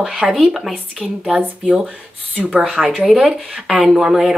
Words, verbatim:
heavy, but my skin does feel super hydrated, and normally I don't